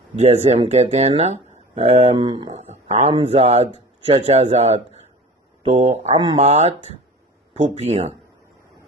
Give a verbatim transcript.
जैसे हम कहते हैं ना आमजाद, चचाजाद, तो अम्मात फूफियाँ,